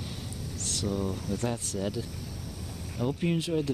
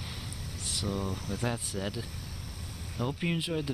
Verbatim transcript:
So with that said, I hope you enjoyed the